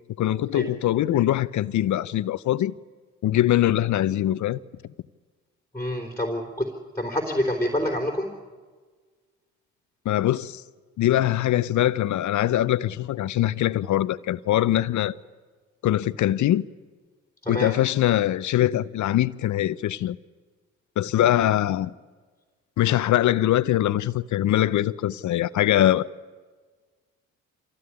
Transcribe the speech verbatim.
فكنا نكت طوابير ونروح الكانتين بقى عشان يبقى فاضي ونجيب منه اللي احنا عايزينه، فاهم؟ امم طب وكنت طب ما حدش بي- كان بيبلغ عنكم؟ ما بص، دي بقى حاجه هسيبها لك لما انا عايز اقابلك اشوفك عشان احكي لك الحوار ده. كان حوار ان احنا كنا في الكانتين تمام. واتقفشنا شبه تق- العميد كان هيقفشنا. بس بقى مش هحرق لك دلوقتي غير لما اشوفك اكمل لك بقيه القصه. هي حاجه